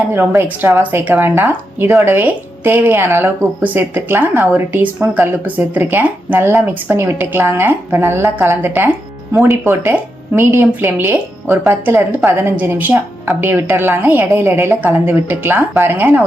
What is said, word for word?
தண்ணி ரொம்ப எக்ஸ்ட்ராவாக சேர்க்க வேண்டாம். இதோடவே தேவையான அளவுக்கு உப்பு சேர்த்துக்கலாம். நான் ஒரு டீஸ்பூன் கல்லுப்பு சேர்த்துருக்கேன். நல்லா மிக்ஸ் பண்ணி விட்டுக்கலாங்க. இப்போ நல்லா கலந்துட்டேன். மூடி போட்டு மீடியம் ஃப்ளேம்லேயே ஒரு பத்துல இருந்து பதினஞ்சு நிமிஷம் அப்படியே விட்டுறலாங்க. இடையில இடையில கலந்து விட்டுக்கலாம். பாருங்க, நான்